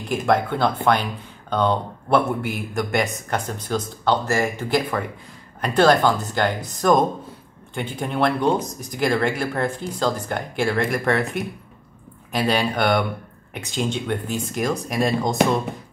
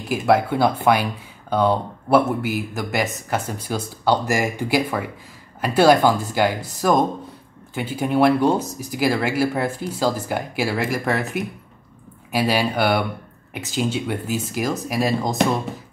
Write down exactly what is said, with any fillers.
it, but I could not find uh, what would be the best custom skills out there to get for it until I found this guy. So twenty twenty-one goals is to get a regular para three, sell this guy, get a regular para three, and then um, exchange it with these skills, and then also